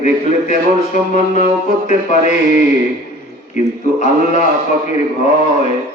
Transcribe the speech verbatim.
দেখলে তেমন সম্মান নাও করতে পারে, কিন্তু আল্লাহ পাকের ভয়